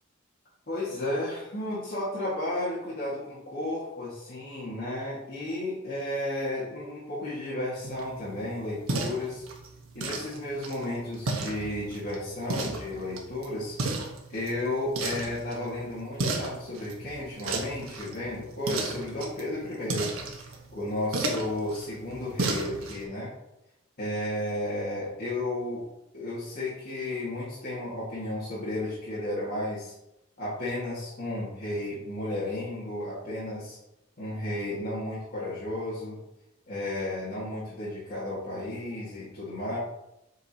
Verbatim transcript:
Pois é, não, só trabalho, cuidado com o corpo, assim, né? E é, um pouco de diversão também, leituras. E nesses meus momentos de diversão, de leituras, eu estava lendo muito, sabe, sobre quem ultimamente, vendo coisas sobre Dom Pedro primeiro, o nosso segundo rei aqui, né? É, eu, eu sei que muitos têm uma opinião sobre ele, de que ele era mais apenas um rei mulherengo, apenas um rei não muito corajoso, é, não muito dedicado ao país e tudo mais.